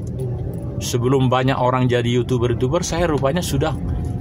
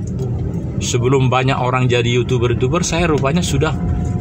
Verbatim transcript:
Sebelum banyak orang jadi YouTuber-YouTuber, saya rupanya sudah